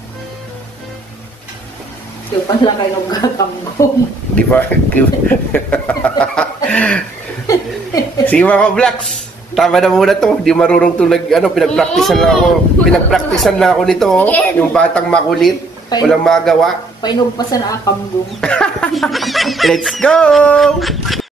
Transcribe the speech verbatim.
Yung pala kayo nagkakamgong. Di ba? Sige mga vlogs, tama na muna to. Di marunong to nag, ano, pinagpraktisan na ako. Pinagpraktisan na ako nito, oh. Yung batang makulit. Walang magawa. Painog pa sa nakakamgong. Let's go!